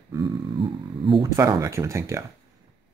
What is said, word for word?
mot varandra kan man tänka.